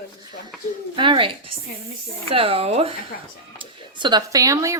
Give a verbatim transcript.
All right. So, so the family